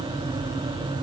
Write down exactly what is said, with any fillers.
(no speech)